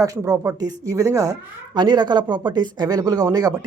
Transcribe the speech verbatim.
action properties, ఈ విధంగా అన్ని రకాల ప్రాపర్టీస్ అవైలబుల్గా ఉన్నాయి కాబట్టి